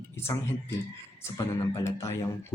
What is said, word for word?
isang hentil sa pananampalatayang